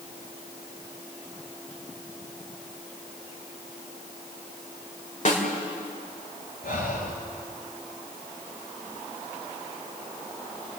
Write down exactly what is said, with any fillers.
(no speech)